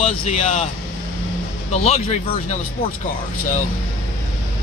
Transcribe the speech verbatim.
was the uh, the luxury version of a sports car. So